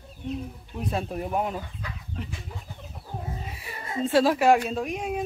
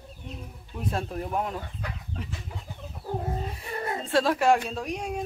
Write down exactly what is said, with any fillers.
Uy, santo Dios, vámonos. Se nos queda viendo bien.